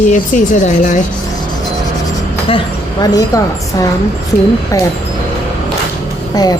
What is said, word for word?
เอฟซีเสียดายไรฮะวันนี้ก็สามศูนย์แปดแปด